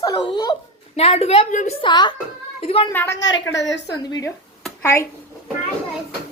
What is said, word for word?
అసలు నేను అటువైపు చూపిస్తా. ఇదిగోండి మేడం గారు ఇక్కడ చేస్తుంది వీడియో. హాయ్.